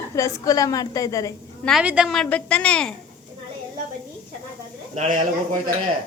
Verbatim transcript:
ರಸಗುಲ್ಲ ಮಾಡ್ತಾ ಇದ್ದಾರೆ. ನಾವಿದ್ದಾಗ ಮಾಡ್ಬೇಕು ತಾನೆ. ನಾಳೆ ಎಲ್ಲ ಬನ್ನಿ, ಚೆನ್ನಾಗಾದ್ರೆ ನಾಳೆ ಎಲ್ಲ ಊರಿಗೆ ಹೋಗ್ತಾರೆ.